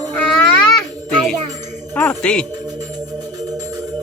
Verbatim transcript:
Ah, ate. Ate.